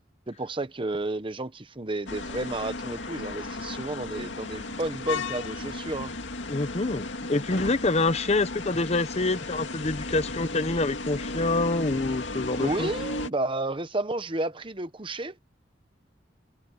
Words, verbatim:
C'est pour ça que les gens qui font des, des vrais marathons et tout, ils investissent souvent dans des, dans des bonnes, bonnes paires de chaussures. Hein. Mmh. Et tu me disais que tu avais un chien. Est-ce que tu as déjà essayé de faire un peu d'éducation canine avec ton chien ou ce genre de choses? Oui, bah, récemment, je lui ai appris le coucher.